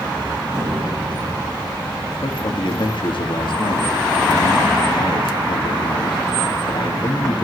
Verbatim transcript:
Of the adventures of last night.